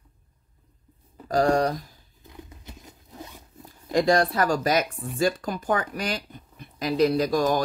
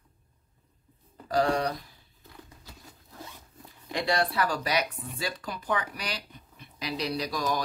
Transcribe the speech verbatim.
Uh, it does have a back zip compartment, and then they go all